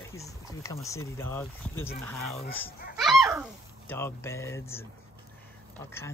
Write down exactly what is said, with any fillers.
He's become a city dog. He lives in the house, dog beds, and all kinds